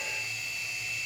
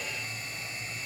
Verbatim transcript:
(no speech)